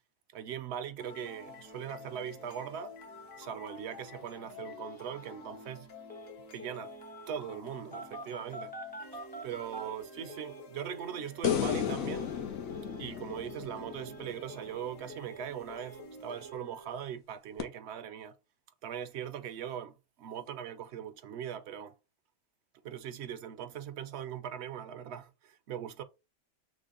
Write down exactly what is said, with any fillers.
Allí en Bali creo que suelen hacer la vista gorda, salvo el día que se ponen a hacer un control, que entonces pillan a todo el mundo, efectivamente. Pero sí, sí, yo recuerdo, yo estuve en Bali también, y como dices, la moto es peligrosa. Yo casi me caigo una vez, estaba el suelo mojado y patiné, que madre mía. También es cierto que yo moto no había cogido mucho en mi vida, pero, pero sí, sí, desde entonces he pensado en comprarme una, la verdad. Me gustó.